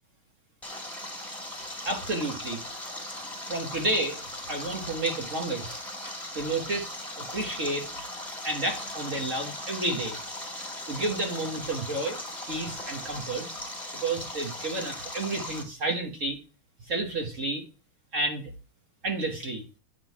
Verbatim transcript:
Absolutely. From today, I want to make a promise to notice, appreciate, and act on their love every day, to give them moments of joy, peace, and comfort because they've given us everything silently, selflessly, and endlessly.